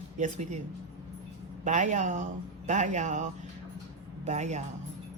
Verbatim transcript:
Yes, we do. Bye, y'all. Bye, y'all. Bye, y'all.